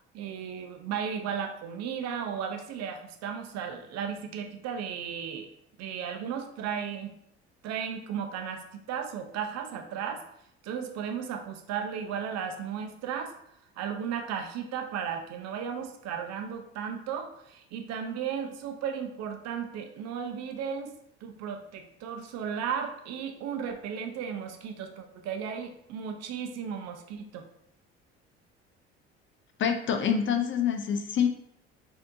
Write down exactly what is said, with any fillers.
eh, va a ir igual la comida o a ver si le ajustamos a la bicicletita de, de algunos trae, traen como canastitas o cajas atrás, entonces podemos ajustarle igual a las nuestras alguna cajita para que no vayamos cargando tanto. Y también súper importante, no olvides tu protector solar y un repelente de mosquitos porque allá hay muchísimo mosquito. Perfecto, entonces necesito